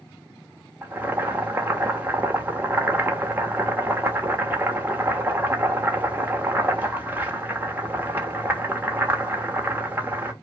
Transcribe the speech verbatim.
(no speech)